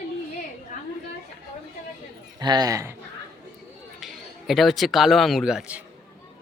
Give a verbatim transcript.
হ্যাঁ, এটা হচ্ছে কালো আঙুর গাছ।